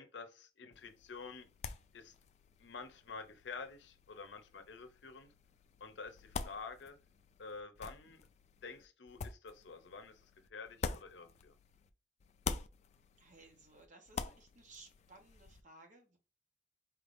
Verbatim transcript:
dass Intuition ist manchmal gefährlich oder manchmal irreführend. Und da ist die Frage, äh, wann denkst du, ist das so? Also wann ist es gefährlich oder irreführend? Also, das ist echt eine spannende Frage.